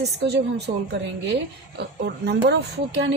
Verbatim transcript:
इसको जब हम सोल्व करेंगे और नंबर ऑफ क्या